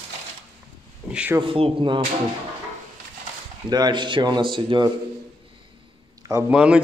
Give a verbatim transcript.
Еще флуп на флуп. Дальше что у нас идет? Обмануть